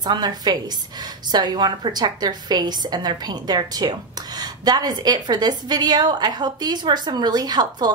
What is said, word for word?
on their face. So you want to protect their face and their paint there too. That is it for this video. I hope these were some really helpful